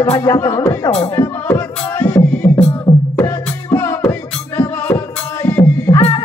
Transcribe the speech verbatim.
भैया कौन तो